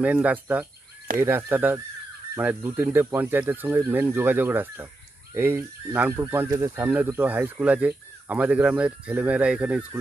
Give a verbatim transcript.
Main রাস্তা, এই রাস্তাটা মানে দু তিনটে পঞ্চায়েতের সঙ্গে মেন যোগাযোগ রাস্তা। এই নারায়ণপুর পঞ্চায়েতের সামনে দুটো হাই স্কুল আছে, আমাদের গ্রামের ছেলেমেয়েরা এখানে স্কুল